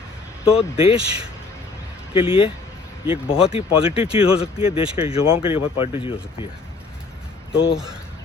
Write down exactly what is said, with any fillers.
तो देश के लिए ये एक बहुत ही पॉजिटिव चीज़ हो सकती है, देश के युवाओं के लिए बहुत पॉजिटिव चीज़ हो सकती है। तो